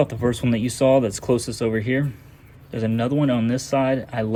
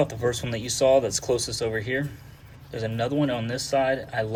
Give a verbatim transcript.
The first one that you saw that's closest over here. There's another one on this side. I